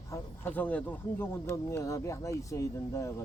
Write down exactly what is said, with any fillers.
화, 화성에도 환경운동연합이 하나 있어야 된다.